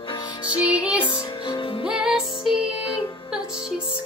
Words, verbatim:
She's messy, but she's